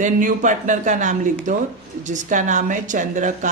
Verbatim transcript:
Then new partner का नाम लिख दो जिसका नाम है चंद्रकांत।